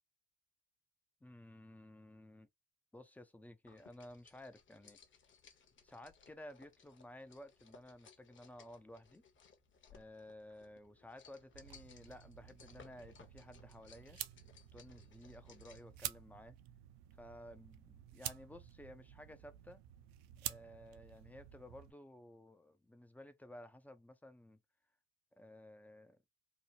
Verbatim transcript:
مم، بص يا صديقي، انا مش عارف يعني. ساعات كده بيطلب معايا الوقت اللي انا محتاج ان انا اقعد لوحدي. أه وساعات وقت تاني لا، بحب ان انا يبقى في حد حواليا اتونس بيه، اخد رايه واتكلم معاه. ف يعني بص، هي مش حاجه ثابته. أه يعني هي بتبقى برضو بالنسبه لي، بتبقى على حسب مثلا. أه